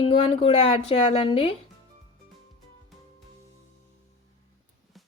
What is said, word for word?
ఇంగువను కూడా యాడ్ చేయాలండి.